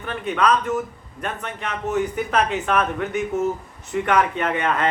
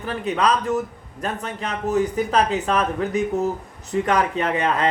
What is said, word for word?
के बावजूद जनसंख्या को स्थिरता के साथ वृद्धि को स्वीकार किया गया है।